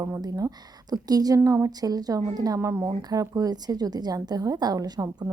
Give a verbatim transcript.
জন্মদিনও। তো কী জন্য আমার ছেলের জন্মদিনে আমার মন খারাপ হয়েছে যদি জানতে হয় তাহলে সম্পূর্ণ